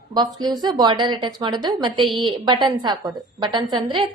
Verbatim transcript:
Buff sleeves border attach ಮಾಡೋದು ಮತ್ತೆ ಈ ಬಟನ್ಸ್ ಹಾಕೋದು. ಬಟನ್ಸ್ ಅಂದ್ರೆ